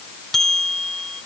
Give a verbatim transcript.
(no speech)